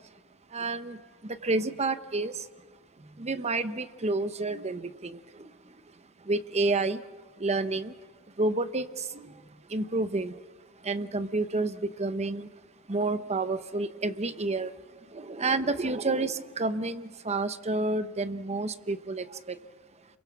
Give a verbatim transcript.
And the crazy part is, we might be closer than we think. With A I, learning, robotics improving, and computers becoming more powerful every year. And the future is coming faster than most people expect.